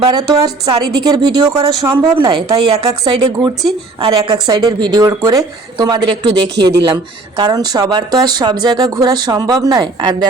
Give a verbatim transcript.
বারে তো আর চারিদিকের ভিডিও করা সম্ভব নয়, তাই এক এক সাইডে ঘুরছি আর এক এক সাইডের ভিডিও করে তোমাদের একটু দেখিয়ে দিলাম, কারণ সবার তো আর সব জায়গা ঘোরা সম্ভব নয়। আর